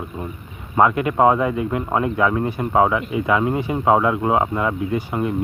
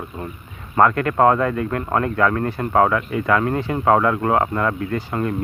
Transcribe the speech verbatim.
করুন। মার্কেটে পাওয়া যায় দেখবেন অনেক জার্মিনেশন পাউডার, এই জার্মিনেশন পাউডারগুলো আপনারা বীজের সঙ্গে